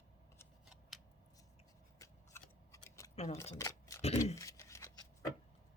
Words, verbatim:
en altında.